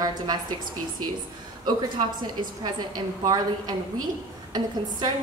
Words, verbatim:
our domestic species. Ochratoxin is present in barley and wheat, and the concern